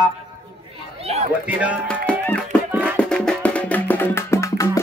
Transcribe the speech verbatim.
वतीनं